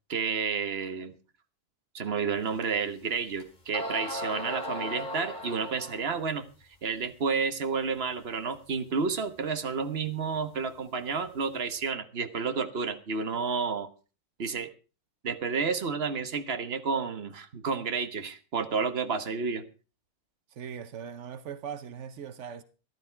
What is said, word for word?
que se me olvidó el nombre de él, Greyjoy, que traiciona a la familia Stark y uno pensaría, ah, bueno, él después se vuelve malo, pero no, incluso creo que son los mismos que lo acompañaban, lo traicionan y después lo torturan y uno dice, después de eso uno también se encariña con, con Greyjoy por todo lo que pasó y vivió. Sí, eso no le fue fácil, es decir, o sea, es-